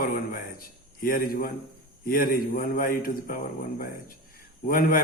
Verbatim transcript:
one by h. Here is one. Here is one by e to the power one by h. one by